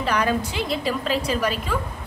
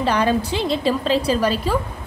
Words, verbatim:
ஆரம்பிச்சு இங்கே டெம்பரேச்சர் வரைக்கும்